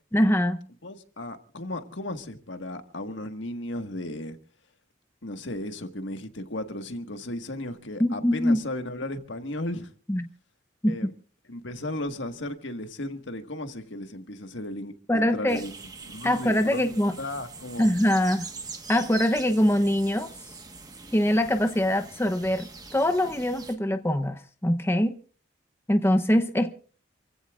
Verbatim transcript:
Ajá. Vos, ah, ¿cómo, cómo haces para a unos niños de, no sé, eso que me dijiste, cuatro, cinco, seis años que apenas saben hablar español, eh, empezarlos a hacer que les entre, ¿cómo haces que les empiece a hacer el, in- entrar el Acuérdate, inglés? ¿Dónde, por acuérdate dónde que como, empezás? ¿Cómo? ajá, acuérdate que como niño tiene la capacidad de absorber todos los idiomas que tú le pongas, ¿ok? Entonces, es